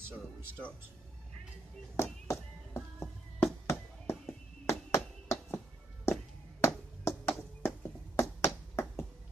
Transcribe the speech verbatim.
So we start.